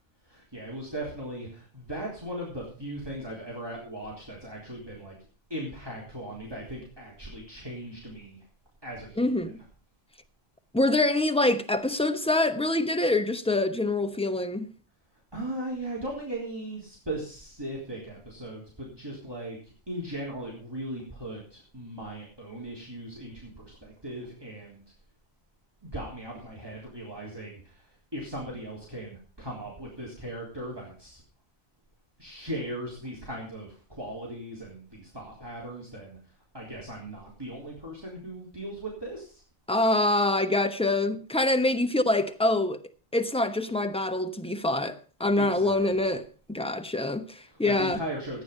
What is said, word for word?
Yeah, it was definitely, that's one of the few things I've ever watched that's actually been like impactful on me that I think actually changed me as a human. Hmm. Were there any like episodes that really did it, or just a general feeling? Uh, yeah, I don't think any specific episodes, but just like in general, it really put my own issues into perspective and got me out of my head realizing if somebody else can come up with this character that's shares these kinds of qualities and these thought patterns, then I guess I'm not the only person who deals with this. Ah, I gotcha. Kind of made you feel like, oh, it's not just my battle to be fought. I'm not alone in Exactly. it. Gotcha. Like the Yeah. entire show